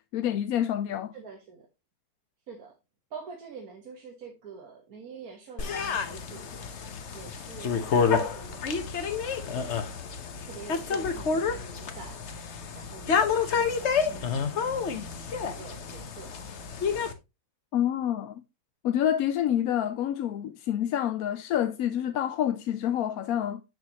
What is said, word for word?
有点一箭双雕。是的，是的，是的，包括这里面就是这个美女与野兽的，也是 It's a recorder. Are you kidding me? Uh-uh. That's a recorder? That little tiny thing? Uh-huh. Holy shit! You got... 哦，我觉得迪士尼的公主形象的设计，就是到后期之后，好像